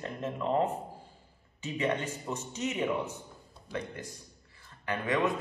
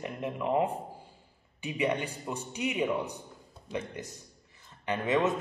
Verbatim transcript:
tendon of tibialis posterior also, like this. And where was